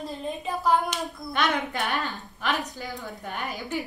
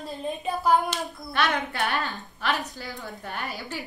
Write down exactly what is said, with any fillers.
லைட்டா காமா இருக்கு. காரம் இருக்கா? ஆரஞ்சு ஃப்ளேவர் வருதா? எப்படி